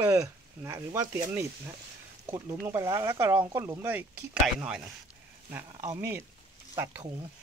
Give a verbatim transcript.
เออนะหรือว่าเสียมหนีบนะขุดหลุมลงไปแล้วแล้วก็รองก้นหลุมด้วยขี้ไก่หน่อยนะนะเอามีดตัดถุง